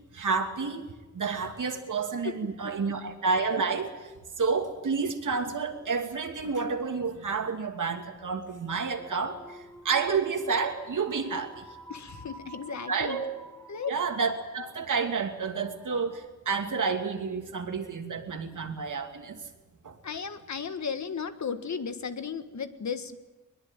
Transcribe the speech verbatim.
happy, the happiest person in uh, in your entire life. So please transfer everything, whatever you have in your bank account, to my account. I will be sad, you be happy, Exactly. right? Like, Yeah, that's that's the kind of that's the answer I will give if somebody says that money can't buy happiness. I am I am really not totally disagreeing with this